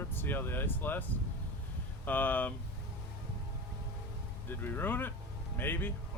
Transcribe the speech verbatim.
See how the ice lasts. Um, did we ruin it? Maybe.